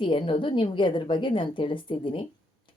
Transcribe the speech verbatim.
ಶಕ್ತಿ ಅನ್ನೋದು ನಿಮಗೆ ಅದ್ರ ಬಗ್ಗೆ ನಾನು ತಿಳಿಸ್ತಿದ್ದೀನಿ.